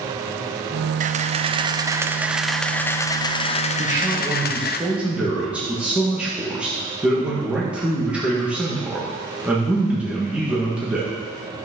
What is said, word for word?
It shot one of his poisoned arrows with so much force that it went right through the traitor's centaur, and wounded him even unto death.